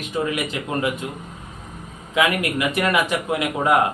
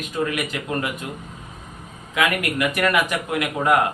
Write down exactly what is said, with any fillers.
స్టోరీలే చెప్పి ఉండొచ్చు, కానీ మీకు నచ్చిన నచ్చకపోయినా కూడా